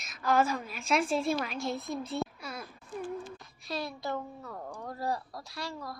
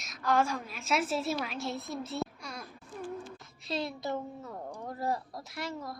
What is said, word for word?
我同人想小天玩棋，知唔知？嗯，聽到我啦，我聽我